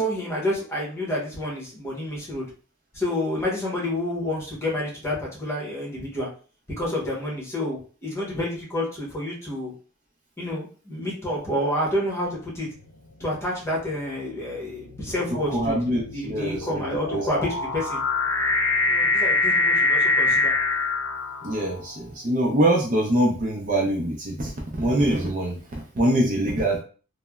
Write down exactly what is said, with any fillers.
saw him, I just I knew that this one is Money Miss Road. So imagine somebody who wants to get married to that particular uh, individual because of their money. So it's going to be very difficult to for you to, you know, meet up, or I don't know how to put it, to attach that uh, uh, self worth to the, the, the yes, income, or to cohabit with the person. You know, these are the things people should also consider. Yes, yes. You know, wealth does not bring value with it. Money is money. Money is a legal